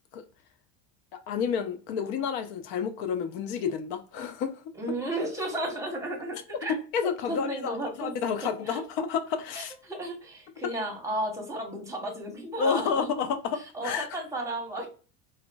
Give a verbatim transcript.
그 아니면 근데 우리나라에서는 잘못 그러면 문직이 된다. 음. 계속 감사합니다, 감사합니다 하고 간다. 그냥 아 저 사람 눈 작아지는구나. 어 착한 사람 막